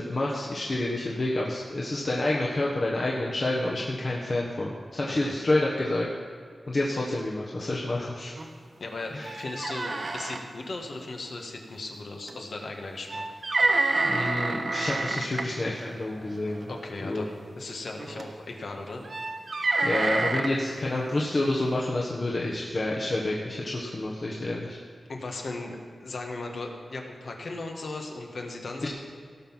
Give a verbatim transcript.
du machst, ich stehe dir nicht im Weg, aber es, es ist dein eigener Körper, deine eigene Entscheidung, aber ich bin kein Fan von. Das habe ich ihr straight up gesagt. Und sie hat es trotzdem gemacht, was soll ich machen? Ja, aber findest du, es sieht gut aus oder findest du, es sieht nicht so gut aus? Also dein eigener Geschmack? Ich habe nicht wirklich eine Veränderung gesehen. Okay, ja, dann ist es ja nicht auch egal, oder? Ja, aber wenn die jetzt keine Ahnung, Brüste oder so machen lassen würde, ich wäre ich wär weg. Ich hätte Schluss gemacht, echt ehrlich. Und was, wenn, sagen wir mal, du, ihr habt ein paar Kinder und sowas und wenn sie dann sind...